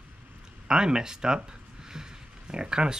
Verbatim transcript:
I messed up. I got kind of